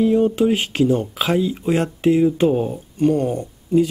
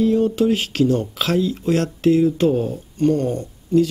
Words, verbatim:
信用取引の買いをやっていると、もうに